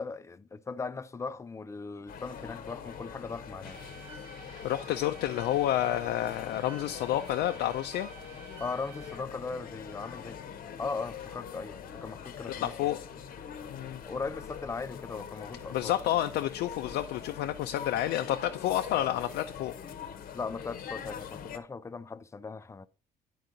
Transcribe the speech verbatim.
السد عن نفسه ضخم، والبنك هناك ضخم، وكل حاجة ضخمة هناك. رحت زرت اللي هو رمز الصداقة ده بتاع روسيا؟ اه رمز الصداقة ده زي عامل زي اه اه افتكرت، ايوه كان محطوط كده يطلع فوق قريب من السد العالي وكده، هو كان موجود في أسوان. بالظبط اه انت بتشوفه بالظبط بتشوف هناك من السد العالي. انت طلعت فوق اصلا ولا لا؟ انا طلعت فوق. لا ما طلعتش فوق حاجة، كنت في رحلة وكده محدش نبهنا احنا.